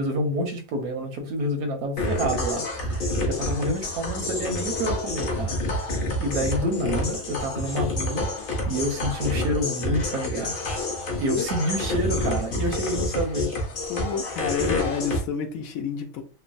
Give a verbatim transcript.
resolver um monte de problema, não tinha conseguido resolver nada, tava ferrado lá. Eu tava morrendo de fome, não sabia nem o que eu ia comer, cara. E daí, do nada, eu tava numa rua e eu senti um cheiro muito familiar. E eu senti o cheiro, cara, e eu cheguei no sabor. Pô, cara, eles também tem cheirinho de